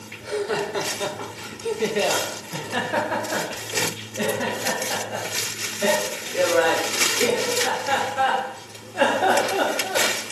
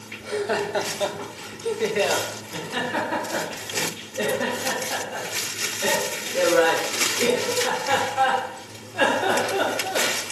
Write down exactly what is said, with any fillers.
Yeah. You're right.